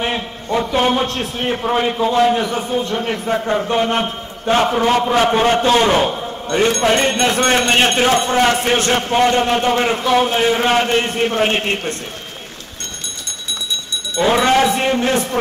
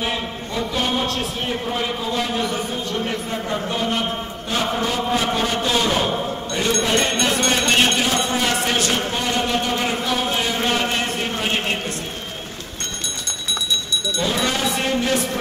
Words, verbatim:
у тому числі про лікування засуджених за кордоном та про прокуратуру. Відповідне звернення трьох фракцій вже подано до Верховної Ради і зібрані підписи. У разі несправедливості